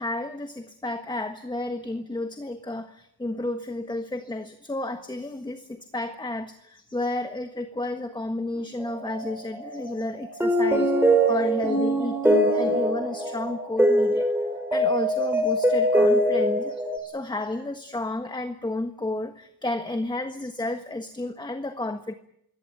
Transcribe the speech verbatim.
having the six pack abs where it includes like uh, improved physical fitness. So achieving this six pack abs where it requires a combination of, as you said, regular exercise or healthy eating and even a strong core needed, and also a boosted confidence. So having a strong and toned core can enhance the self esteem and the confidence.